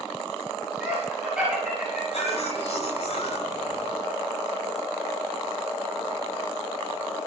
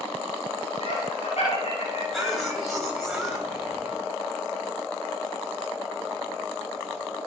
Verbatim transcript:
(no speech)